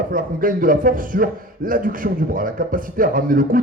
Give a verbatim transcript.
Il va falloir qu'on gagne de la force sur l'adduction du bras, la capacité à ramener le coude